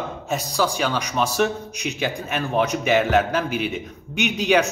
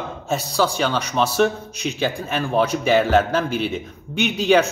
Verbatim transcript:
həssas yanaşması şirkətin ən vacib dəyərlərindən biridir. Bir digər